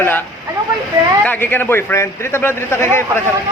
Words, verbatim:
Wala. Anong boyfriend? Kagi ka na boyfriend. Drita ba, drita ka kayo para sa...